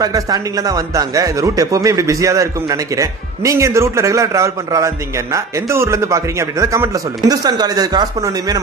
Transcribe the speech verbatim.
ஸ்டாண்டிங்ல தான் வந்தாங்க. இந்த ரூட் எப்பவுமே இப்படி பிஸியா தான் இருக்கும்னு நினைக்கிறேன். நீங்க இந்த ரூட்ல ரெகுலர் டிராவல் பண்றாளா இருந்தீங்கன்னா எந்த ஊர்ல இருந்து பாக்குறீங்க அப்படின்றத கமெண்ட்ல சொல்லுங்க. இந்துஸ்தான் காலேஜ் கிராஸ் பண்ணணுமே